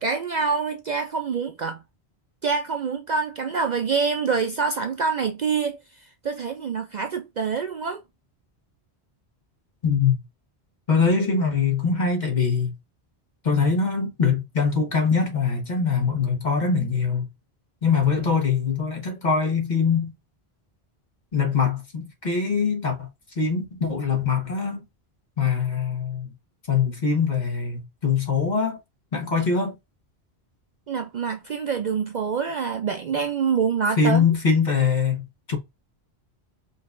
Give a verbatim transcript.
Cãi nhau, cha không muốn con cha không muốn con cắm đầu vào game rồi so sánh con này kia. Tôi thấy thì nó khá thực tế luôn á. Ừ. Tôi thấy phim này cũng hay tại vì tôi thấy nó được doanh thu cao nhất và chắc là mọi người coi rất là nhiều. Nhưng mà với tôi thì tôi lại thích coi phim lật mặt, cái tập phim bộ lật mặt á, mà phần phim về trùng số á, bạn coi chưa? Lật mặt phim về đường phố là bạn đang muốn nói tới. Phim phim về trục